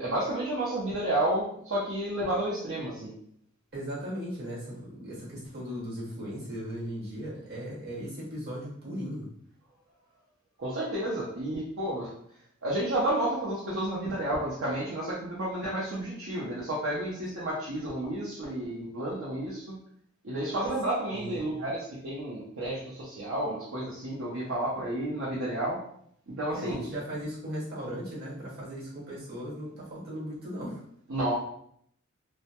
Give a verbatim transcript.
É basicamente a nossa vida real, só que levado ao extremo, assim. Exatamente, né? Essa, essa questão do- dos influencers hoje em dia é, é esse episódio purinho. Com certeza. E, pô, a gente já dá nota para as pessoas na vida real, basicamente, mas só que de uma maneira mais subjetiva. Né? Eles só pegam e sistematizam isso e implantam isso. E daí isso faz lembrar também de Sim. lugares que tem crédito social, umas coisas assim que eu ouvi falar por aí na vida real. Então, É, a gente assim, já faz isso com restaurante, né? Pra fazer isso com pessoas não tá faltando muito, não. não.